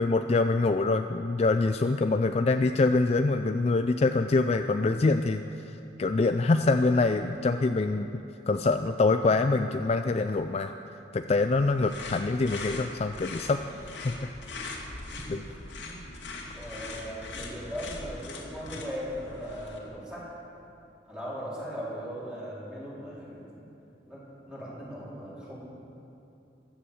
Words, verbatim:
mười một giờ mình ngủ rồi, giờ nhìn xuống kiểu mọi người còn đang đi chơi bên dưới, mọi người người đi chơi còn chưa về, còn đối diện thì kiểu điện hắt sang bên này, trong khi mình còn sợ nó tối quá mình chỉ mang theo đèn ngủ mà thực tế nó nó ngược hẳn những gì mình nghĩ rồi, xong kiểu bị sốc. đọc sách ở đó đọc sách rồi kiểu là cái lúc mà nó nó rảnh đến nỗi mà không